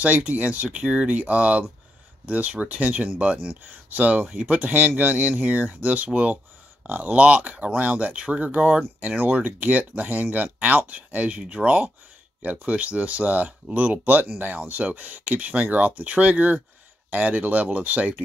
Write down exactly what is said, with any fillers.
safety and security of this retention button. So you put the handgun in here, this will uh, lock around that trigger guard, and in order to get the handgun out as you draw, you got to push this uh, little button down. So keep your finger off the trigger, added a level of safety